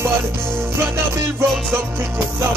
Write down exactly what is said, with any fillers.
But run a bill round some cricket some